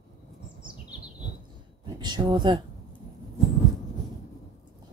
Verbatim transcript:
Make sure the